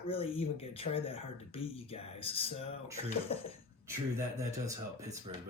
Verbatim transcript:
really even going to try that hard to beat you guys. So true, true. That that does help Pittsburgh.